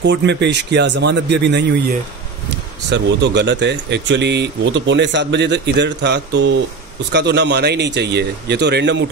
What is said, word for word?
Court में पेश किया, जमानत भी अभी नहीं हुई है। सर वो तो गलत है, एक्चुअली वो तो पौने सात बजे इधर था, तो उसका तो ना माना ही नहीं चाहिए, ये तो रैंडम